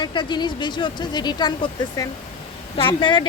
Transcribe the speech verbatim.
একটা জিনিস বেশি হচ্ছে যে রিটার্ন করতেছেন, তো আপনারা